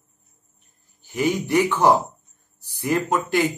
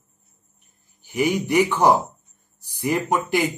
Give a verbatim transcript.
ହେଇ ଦେଖ ସେପଟେ